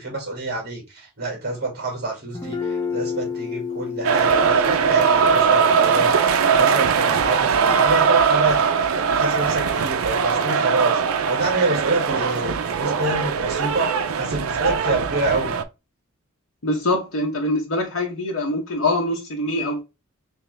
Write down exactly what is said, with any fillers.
في مسؤولية عليك، لأ أنت لازمًا تحافظ على الفلوس دي، لازمًا تجيب كل حاجة لازمًا تحافظ عليها برضه دلوقتي، حاسس بنفسك كبير بقيت مسؤول خلاص، أي نعم هي مسؤولية بالنسبة لك بسيطة، بس بالنسبة لك هي كبيرة أوي. بالضبط، أنت بالنسبة لك حاجة كبيرة، ممكن آه نُص جنيه أو